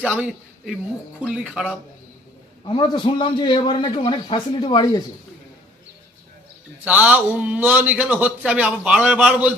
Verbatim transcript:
আমি এই মুখ খুললেই খারাপ। আমরা তো শুনলাম যে এবারে নাকি অনেক ফ্যাসিলিটি বাড়িয়েছে। যা উন্নয়ন এখানে হচ্ছে আমি আবার বারবার বলছি।